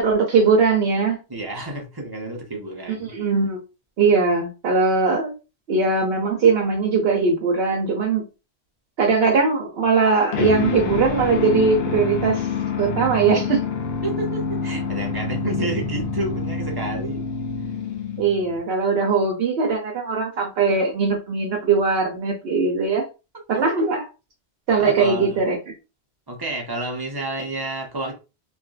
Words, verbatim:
Untuk hiburan ya. Iya, kadang untuk hiburan. Mhm, iya, kalau ya memang sih namanya juga hiburan, cuman kadang-kadang malah yang hiburan malah jadi prioritas utama ya. Kadang-kadang jadi gitu, benar sekali. Iya, kalau udah hobi kadang-kadang orang sampai nginep-nginep di warnet kayak gitu ya. Pernah nggak sampai Oh, kayak gitu, kalau Reka? oke, kalau misalnya kalau